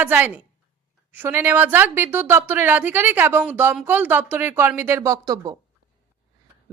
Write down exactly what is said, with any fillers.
যায়নি। শুনে নেওয়া যাক বিদ্যুৎ দপ্তরের আধিকারিক এবং দমকল দপ্তরের কর্মীদের বক্তব্য।